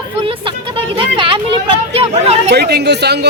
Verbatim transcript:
Full ಸಕ್ಕತ್ತಾಗಿದೆ. Family ಪ್ರತಿಯೊಬ್ಬರು fighting song